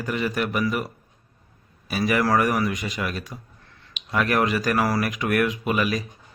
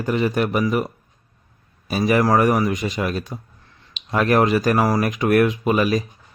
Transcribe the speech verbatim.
ಸ್ನೇಹಿತರ ಜೊತೆ ಬಂದು ಎಂಜಾಯ್ ಮಾಡೋದು ಒಂದು ವಿಶೇಷವಾಗಿತ್ತು. ಹಾಗೆ ಅವ್ರ ಜೊತೆ ನಾವು ನೆಕ್ಸ್ಟ್ ವೇವ್ಸ್ ಪೂಲಲ್ಲಿ